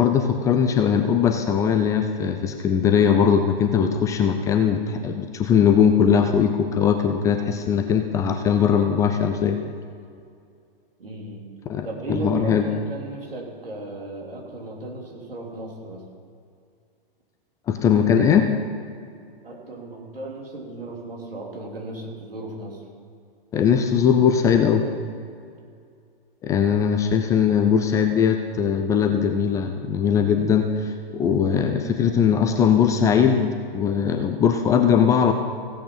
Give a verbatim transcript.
برضه فكرني شبه القبة السماوية اللي هي في, في اسكندرية برضه، إنك أنت بتخش مكان بتح- بتشوف النجوم كلها فوقيك والكواكب وكده، تحس إنك أنت حرفيا بره المجموعة الشمسية. امم. طب ايه الحوار برضو اكتر هادي. مكان نفسك آه، اكتر منطقة نفسك تزورها في مصر مثلا؟ أكتر مكان إيه؟ اكتر منطقة نفسك تزورها في مصر او اكتر مكان نفسك تزوره في مصر؟ نفسي أزور بورسعيد أوي. يعني أنا شايف إن بورسعيد ديت بلد جميلة جميلة جدا. وفكرة إن أصلا بورسعيد وبور فؤاد جنبها على